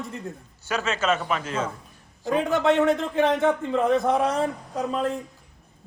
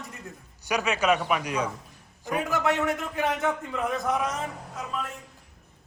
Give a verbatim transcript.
ਦੀ ਦੇ ਦਾਂ ਸਿਰਫ ਇੱਕ ਲੱਖ ਪੰਜ ਹਜ਼ਾਰ ਰੇਟ ਦਾ ਬਾਈ ਹੁਣ ਇਧਰੋਂ ਕਿਰਾਏ ਚ ਹੱਥੀ ਮਰਾ ਦੇ ਸਾਰਾ ਕਰਮ ਵਾਲੀ